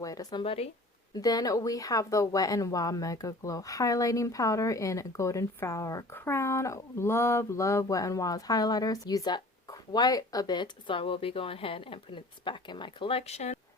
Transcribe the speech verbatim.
away to somebody. Then we have the Wet n Wild Mega Glow Highlighting Powder in Golden Flower Crown. Love, love Wet n Wild's highlighters. Use that quite a bit, so I will be going ahead and putting this back in my collection.